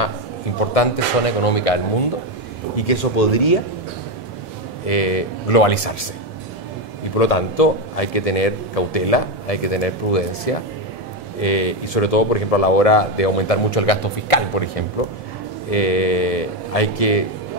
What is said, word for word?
importante zona económica del mundo y que eso podría eh, globalizarse. Y por lo tanto hay que tener cautela, hay que tener prudencia eh, y sobre todo, por ejemplo, a la hora de aumentar mucho el gasto fiscal, por ejemplo, eh, hay que